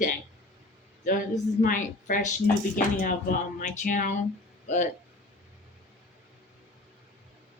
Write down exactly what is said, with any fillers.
day. So this is my fresh new beginning of um, my channel, but